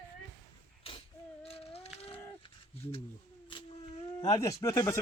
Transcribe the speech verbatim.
Kardeş, bir öte